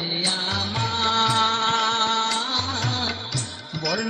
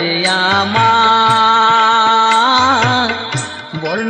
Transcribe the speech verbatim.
আমার